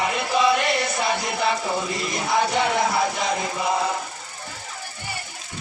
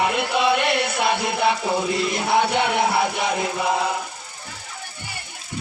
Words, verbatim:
করে সাজদা করি হাজার হাজার বার।